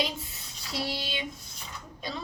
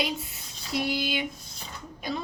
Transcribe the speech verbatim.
Gente, eu não